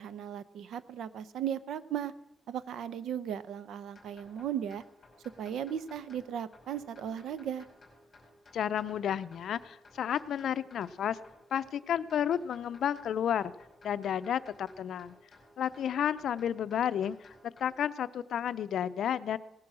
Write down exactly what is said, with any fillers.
sederhana latihan pernapasan diafragma. Apakah ada juga langkah-langkah yang mudah supaya bisa diterapkan saat olahraga? Cara mudahnya, saat menarik nafas, pastikan perut mengembang keluar dan dada tetap tenang. Latihan sambil berbaring, letakkan satu tangan di dada dan